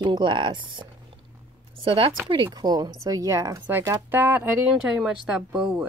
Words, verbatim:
looking glass. So that's pretty cool. So yeah, so I got that. I didn't even tell you how much that bow